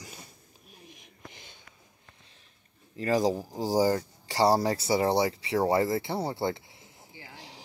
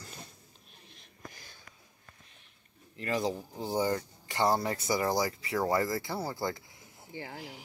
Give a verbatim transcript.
You know the the comics that are like pure white? They kind of look like... Yeah, I know.